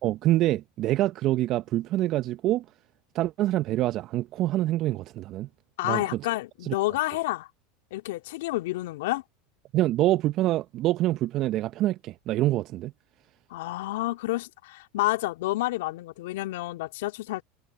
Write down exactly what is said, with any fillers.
어, 근데 내가 그러기가 불편해가지고 다른 사람 배려하지 않고 하는 행동인 것 같은데 나는. 아, 난 그거 약간 싫은 것 너가 같아. 해라. 이렇게 책임을 미루는 거야? 그냥 너 불편하, 너 그냥 불편해. 내가 편할게. 나 이런 것 같은데. 아, 그럴 수, 맞아. 너 말이 맞는 것 같아. 왜냐면 나 지하철 탈